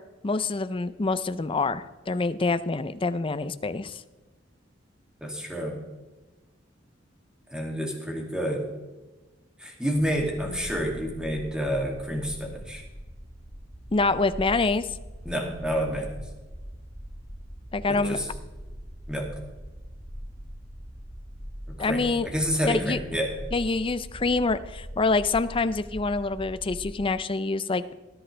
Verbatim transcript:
most of them, most of them are. They're made, they have mayonnaise, they have a mayonnaise base. That's true. And it is pretty good. You've made, I'm sure you've made uh, cream spinach. Not with mayonnaise. No, not with mayonnaise. Like I don't. Just milk. I mean, I guess it's heavy yeah, cream. You, yeah. Yeah, you use cream or or like sometimes if you want a little bit of a taste, you can actually use like